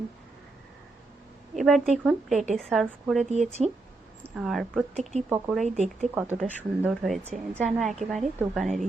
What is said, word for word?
এবার দেখুন প্লেটে সার্ভ করে দিয়েছি। আর প্রত্যেকটি পকোড়াই দেখতে কতটা সুন্দর হয়েছে, যেন একেবারে দোকানেরই